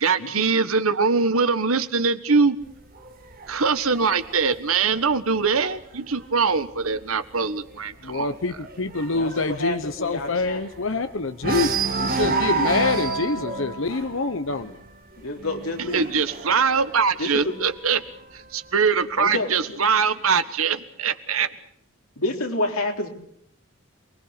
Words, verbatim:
got kids in the room with them listening at you cussing like that, man. Don't do that. You too grown for that now, brother LeGrand. Come Boy, on. People people lose their Jesus so fast. What happened to Jesus? You just get mad and Jesus just leave the room, don't he? Just go, just leave. Just fly about you. Spirit of Christ okay. just fly about you. This is what happens.